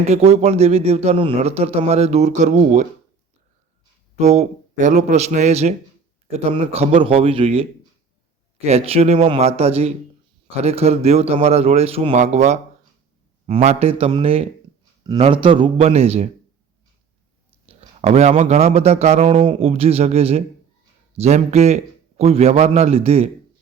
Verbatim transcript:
કે કોઈ પણ દેવી દેવતાનું નડતર તમારે દૂર કરવું હોય તો પહેલો પ્રશ્ન એ છે કે તમને ખબર હોવી જોઈએ કે એકચ્યુઅલીમાં માતાજી ખરેખર દેવ તમારા જોડે શું માગવા માટે તમને નડતર રૂપ બને છે. હવે આમાં ઘણા બધા કારણો ઉપજી શકે છે, જેમ કે કોઈ વ્યવહારના લીધે